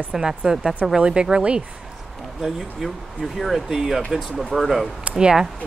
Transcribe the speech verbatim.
And that's a that's a really big relief. Uh, now you you you're here at the uh, Vincent Liberto. Yeah.